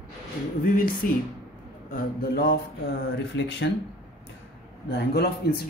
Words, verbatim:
we will see uh, the law of uh, reflection. The angle of incidence